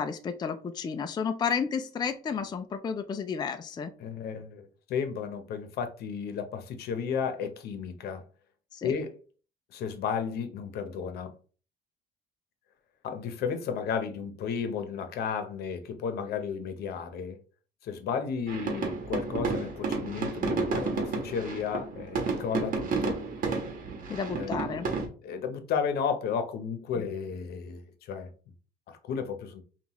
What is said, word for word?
rispetto alla cucina. Sono parenti strette, ma son proprio due cose diverse. Ehm, sembrano, per infatti la pasticceria è chimica Sì. e se sbagli non perdona. A differenza magari di un primo, di una carne che puoi magari rimediare, se sbagli qualcosa nel procedimento di una casa pasticceria, eh, crolla tutto. È da buttare. Ehm, è da buttare no, però comunque cioè, alcune proprio son